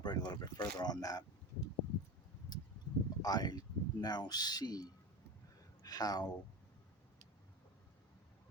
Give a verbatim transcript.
elaborate a little bit further on that, I now see how